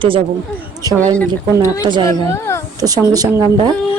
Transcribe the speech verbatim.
যাব সবাই মিলে কোনো একটা জায়গায়। তো সঙ্গে সঙ্গে আমরা